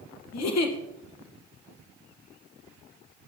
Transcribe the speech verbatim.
(no speech)